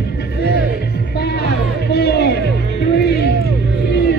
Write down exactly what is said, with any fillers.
six, five, four, three,